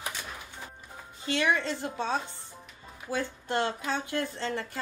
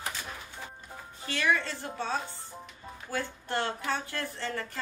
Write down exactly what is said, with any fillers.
Here is a box with the pouches and the